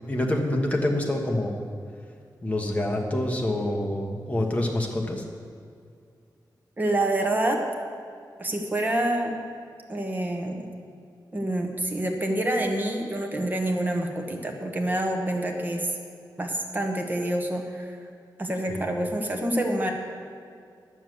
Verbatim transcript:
¿Y no te, nunca te han gustado como los gatos o, o otras mascotas? La verdad, si fuera, eh, mm, si dependiera de mí, yo no tendría ninguna mascotita, porque me he dado cuenta que es bastante tedioso hacerse cargo. Es un, es un ser humano.